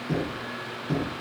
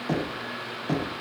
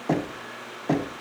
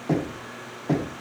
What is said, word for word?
(no speech)